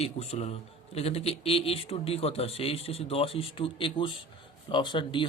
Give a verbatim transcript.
একুশ চলে গেল। তাহলে এখান থেকে এ ইস টু ডি কত আসছে? এ ইস টু দশ ইস টু একুশ, অপশান ডি